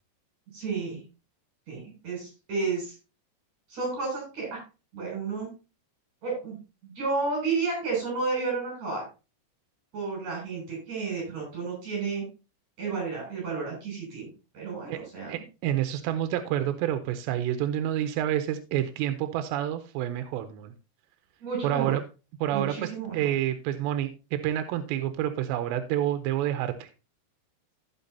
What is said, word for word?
Sí, sí, es, es, son cosas que, ah, bueno, no, eh, yo diría que eso no debieron acabar por la gente que de pronto no tiene el valor, el valor adquisitivo, pero bueno, o Eh, sea, eh, En eso estamos de acuerdo, pero pues ahí es donde uno dice a veces el tiempo pasado fue mejor, Mon. mucho Por mejor, ahora, por ahora pues, muchísimo mejor. eh, pues Moni, qué pena contigo, pero pues ahora debo, debo dejarte.